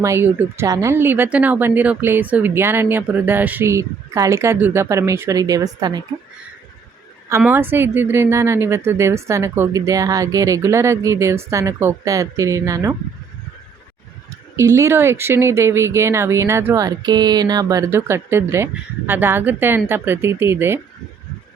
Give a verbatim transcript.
My YouTube channel. ಇವತ್ತು ನಾವು ಬಂದಿರೋ ಪ್ಲೇಸು ವಿದ್ಯಾರಣ್ಯಪುರದ ಶ್ರೀ ಕಾಳಿಕಾ ದುರ್ಗಾ ಪರಮೇಶ್ವರಿ ದೇವಸ್ಥಾನಕ್ಕೆ. ಅಮಾವಾಸ್ಯೆ ಇದ್ದಿದ್ದರಿಂದ ನಾನು ಇವತ್ತು ದೇವಸ್ಥಾನಕ್ಕೆ ಹೋಗಿದ್ದೆ. ಹಾಗೆ ರೆಗ್ಯುಲರಾಗಿ ದೇವಸ್ಥಾನಕ್ಕೆ ಹೋಗ್ತಾ ಇರ್ತೀನಿ ನಾನು. ಇಲ್ಲಿರೋ ಯಕ್ಷಿಣಿ ದೇವಿಗೆ ನಾವೇನಾದರೂ ಹರಕೆನ ಬರೆದು ಕಟ್ಟಿದ್ರೆ ಅದಾಗುತ್ತೆ ಅಂತ ಪ್ರತೀತಿ ಇದೆ.